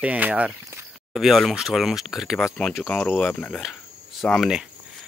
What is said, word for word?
हैं यार। अभी ऑलमोस्ट ऑलमोस्ट घर के पास पहुंच चुका हूँ और वो है अपना घर सामने।